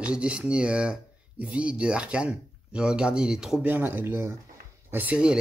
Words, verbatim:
j'ai dessiné euh, V de Arcane. J'ai regardé, il est trop bien. Le, la série, elle est